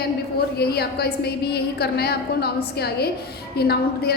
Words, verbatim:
And before, यही आपका इसमें भी यही करना है आपको। नाउन्स के आगे ये नाउन दे